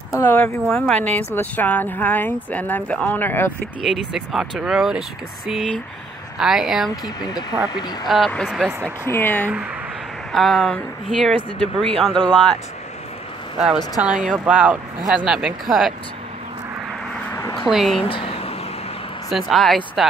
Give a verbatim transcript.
Hello everyone, my name is LaShawn Hines and I'm the owner of fifty eighty-six Alta Road. As you can see, I am keeping the property up as best I can. Um, here is the debris on the lot that I was telling you about. It has not been cut, cleaned since I stopped